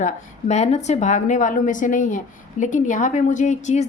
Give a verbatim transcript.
मेहनत से भागने वालों में से नहीं है। लेकिन यहाँ पे मुझे एक चीज़